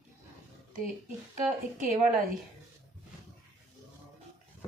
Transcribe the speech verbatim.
ਤੇ ਇੱਕ ਇੱਕ ਇਹ ਵਾਲਾ ਜੀ,